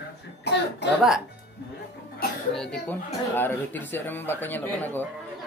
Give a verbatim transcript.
Bapak, lihat pun, ada di sini sama bapaknya lo kan aku.